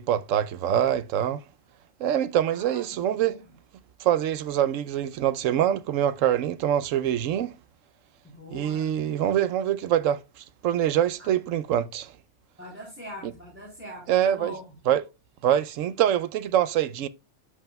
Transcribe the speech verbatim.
pro ataque vai e tal. É, então, mas é isso, vamos ver. Fazer isso com os amigos aí no final de semana, comer uma carninha, tomar uma cervejinha. E vamos ver, vamos ver o que vai dar. Planejar isso daí por enquanto. Vai dar certo, vai dar certo. É, vai, vai, vai sim. Então, eu vou ter que dar uma saidinha